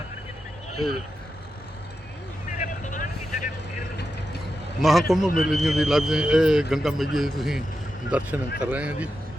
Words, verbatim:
ਮਹਾਕੁੰਭ ਮੇਲੇ ਦੀਆਂ ਦੀ ਲੱਗਦੇ ਇਹ ਗੰਗਾ ਮੈਈਏ ਤੁਸੀਂ ਦਰਸ਼ਨ ਕਰ ਰਹੇ ਹੋ ਜੀ।